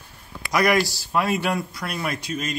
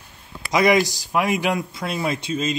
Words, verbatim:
Hi guys, finally done printing my two eighty